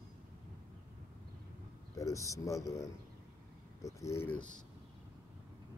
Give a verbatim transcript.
that is smothering the Creator's